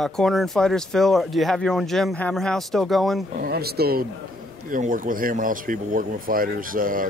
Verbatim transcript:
Uh, Corner and Fighters, Phil, do you have your own gym, Hammer House, still going? Uh, I'm still, you know, working with Hammer House people, working with fighters. Uh,